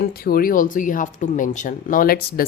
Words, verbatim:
theory also you have to mention. Now let's discuss